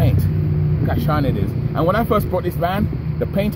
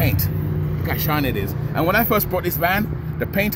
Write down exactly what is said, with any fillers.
paint. Look how shiny it is. And when I first bought this van, the paint